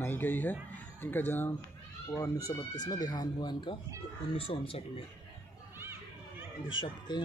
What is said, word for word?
बनाई गई है। इनका जन्म हुआ उन्नीस सौ बत्तीस में, देहांत हुआ इनका उन्नीस सौ उनसठ में। शब्द